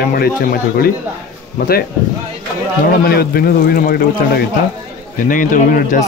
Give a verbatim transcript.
ಮಾಡಿ ಹೆಚ್ಚು ಮಾಡ್ಕೊಳ್ಳಿ. ಮತ್ತು ನೋಡಮ್ಮ, ಇವತ್ತು ಬೆಂಗಳೂರು ಹೂವಿನ ಮಾರ್ಕೆಟ್ ಚೆನ್ನಾಗಿತ್ತು. ನಿನ್ನೆಗಿಂತ ಹೂವಿನ ರೇಟ್ ಜಾಸ್ತಿ